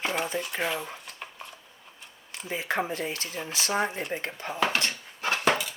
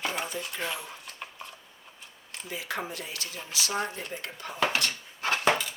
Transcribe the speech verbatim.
rather grow, be accommodated in a slightly bigger pot.